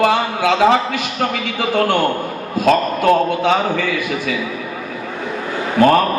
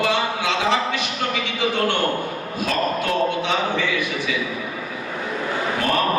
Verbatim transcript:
রাধা কৃষ্ণ মিলিত তনু ভক্ত অবতার হয়ে এসেছেন।